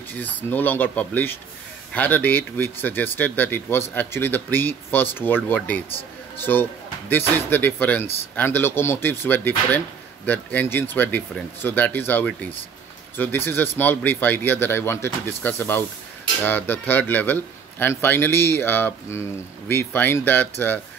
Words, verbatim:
which is no longer published, had a date which suggested that it was actually the pre-First World War dates. So this is the difference, and the locomotives were different, the engines were different. So that is how it is. So this is a small brief idea that I wanted to discuss about uh, the third level. And finally, uh, we find that uh,